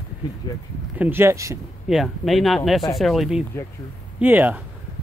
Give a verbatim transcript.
Conjection. Conjection, yeah. May not necessarily be... Conjecture. Yeah.